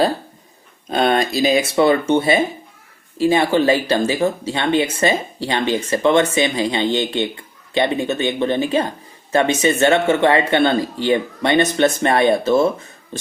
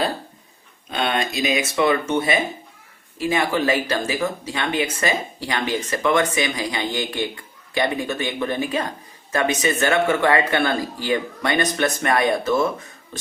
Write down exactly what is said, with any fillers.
इन्हें x power to है, इन्हें आपको लाइक टर्म देखो, यहाँ भी x है यहाँ भी x है, पावर सेम है, यहाँ ये एक एक क्या भी नहीं कर तो एक बोला नहीं क्या, तो अब इससे जरा करके ऐड करना नहीं, ये माइनस प्लस में आया तो